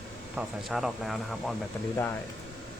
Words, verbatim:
ถอดสายชาร์จออกแล้วนะครับออนแบตเตอรี่ได้